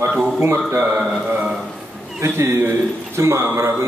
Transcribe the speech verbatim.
wato hukumar da take cimma muradun